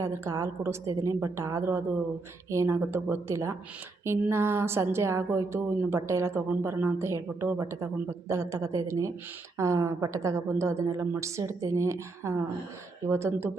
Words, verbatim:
ಅದಕ್ಕೆ ಹಾಲು ಕುಡಿಸ್ತಿದ್ದೀನಿ. ಬಟ್ ಆದರೂ ಅದು ಏನಾಗುತ್ತೋ ಗೊತ್ತಿಲ್ಲ. ಇನ್ನು ಸಂಜೆ ಆಗೋಯ್ತು. ಇನ್ನು ಬಟ್ಟೆ ಎಲ್ಲ ತೊಗೊಂಡು ಬರೋಣ ಅಂತ ಹೇಳ್ಬಿಟ್ಟು ಬಟ್ಟೆ ತೊಗೊಂಡು ಬ ತಗೋತಾ ಇದ್ದೀನಿ. ಬಟ್ಟೆ ತಗೊಬಂದು ಅದನ್ನೆಲ್ಲ ಮಡಿಸಿಡ್ತೀನಿ. ಇವತ್ತಂತೂ